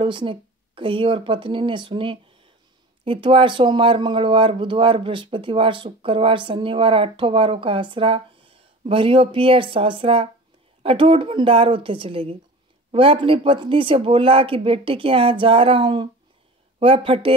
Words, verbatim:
उसने कही और पत्नी ने सुनी। इतवार, सोमवार, मंगलवार, बुधवार, बृहस्पतिवार, शुक्रवार, शनिवार आठों वारों का आसरा भरियो पियर सासरा अटूट भंडार होते चले गए। वह अपनी पत्नी से बोला कि बेटे के यहाँ जा रहा हूँ। वह फटे